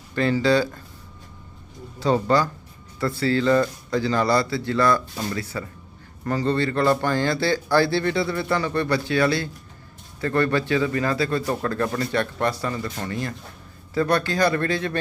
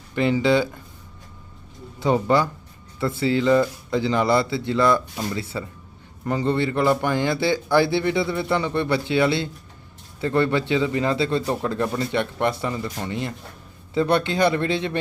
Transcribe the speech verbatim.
ਪਿੰਡ ਥੋਬਾ, ਤਹਿਸੀਲ ਅਜਨਾਲਾ ਤੇ ਜ਼ਿਲ੍ਹਾ ਅੰਮ੍ਰਿਤਸਰ। ਮੰਗੂ ਵੀਰ ਕੋਲ ਆਪਾਂ ਆਏ ਹਾਂ ਤੇ ਅੱਜ ਦੀ ਵੀਡੀਓ ਦੇ ਵਿੱਚ ਤੁਹਾਨੂੰ ਕੋਈ ਬੱਚੇ ਵਾਲੀ ਤੇ ਕੋਈ ਬੱਚੇ ਤੋਂ ਬਿਨਾਂ ਤੇ ਕੋਈ ਤੋਕੜ ਗੱਭਣ ਚੱਕ ਪਾਸ ਤੁਹਾਨੂੰ ਦਿਖਾਉਣੀ ਆ। ਤੇ ਬਾਕੀ ਹਰ ਵੀਡੀਓ 'ਚ